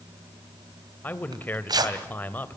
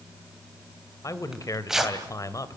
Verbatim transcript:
I wouldn't care to try to climb up